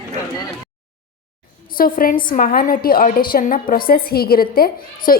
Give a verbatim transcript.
So friends, Mahanati ಆಡಿಷನ್ನ process ಹೀಗಿರುತ್ತೆ. So